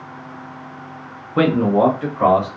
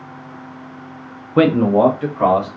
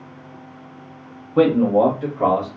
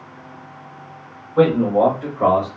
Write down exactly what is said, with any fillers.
Quinton walked across